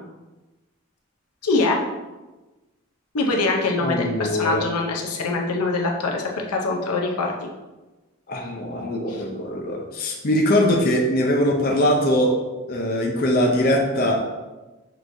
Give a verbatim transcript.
Chi è? Mi puoi dire anche il nome del personaggio, Allora, non necessariamente il nome dell'attore, se per caso non te lo ricordi. allora, allora, allora, allora. Mi ricordo che ne avevano parlato eh, in quella diretta